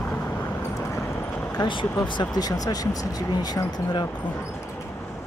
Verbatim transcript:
Kasiu powstał w tysiąc osiemset dziewięćdziesiątym roku.